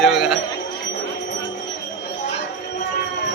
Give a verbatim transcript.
बघा